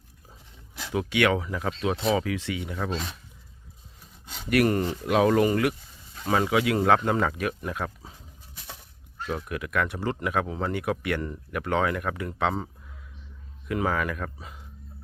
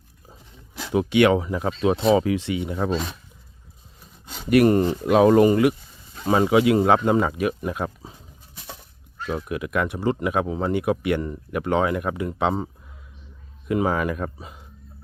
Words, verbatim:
ตัวเกี่ยวนะครับตัวท่อ พี วี ซี นะครับผมยิ่งเราลงลึกมันก็ยิ่งรับน้ำหนักเยอะนะครับก็เกิดอาการชำรุดนะครับผมวันนี้ก็เปลี่ยนเรียบร้อยนะครับดึงปั๊มขึ้นมานะครับ